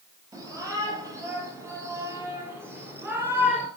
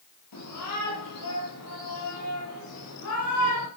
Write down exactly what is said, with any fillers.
(no speech)